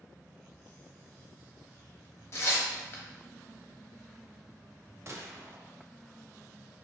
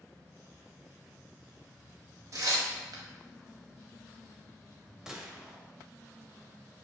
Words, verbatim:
(no speech)